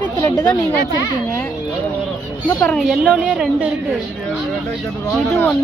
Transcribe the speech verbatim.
Thread தான் நீங்க வச்சிருக்கீங்க. இங்க பாருங்க, எல்லோலயே ரெண்டு இருக்கு. இது ஒன்று